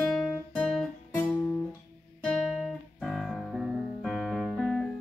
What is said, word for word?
(no speech)